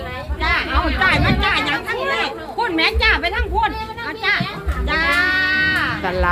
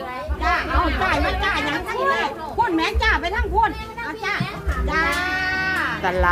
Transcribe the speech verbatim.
จ้าเอาจ้าไม่จ้าอย่างทั้งนี้พูดแม่จ้าไปทั้งพูดเอาจ้าจ้าตลาด